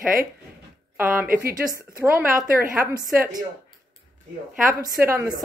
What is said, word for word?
Okay? Um, if you just throw them out there and have them sit, Deal. Deal. have them sit on Deal. the